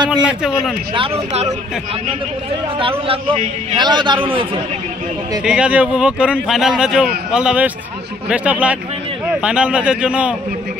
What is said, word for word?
কেমন লাগছে বলুন? দারুণ দারুণ, আপনাদের পরিচালনা দারুণ লাগলো, খেলাও দারুণ হয়েছে। ঠিক আছে, উপভোগ করুন final ম্যাচও। All the best, best of luck final ম্যাচের জন্য।